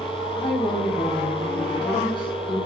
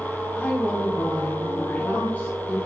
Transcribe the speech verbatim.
I want to go.